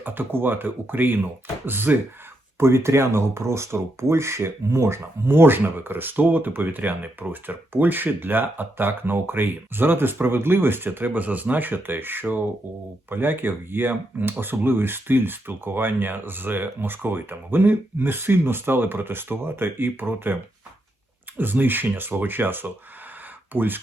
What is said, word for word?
атакувати Україну з повітряного простору Польщі можна. Можна використовувати повітряний простір Польщі для атак на Україну. Заради справедливості треба зазначити, що у поляків є особливий стиль спілкування з московитами. Вони не сильно стали протестувати і проти знищення свого часу польського